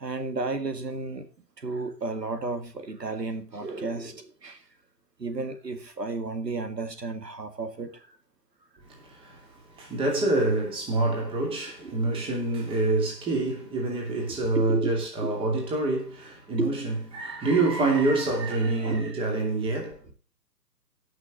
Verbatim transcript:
and I listen to a lot of Italian podcast, even if I only understand half of it. That's a smart approach. Emotion is key, even if it's uh, just uh, auditory emotion. Do you find yourself dreaming in Italian yet?